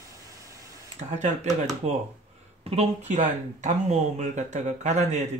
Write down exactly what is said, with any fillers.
한참 빼가지고 부동티란 단몸을 갖다가 갈아내야 됩니다.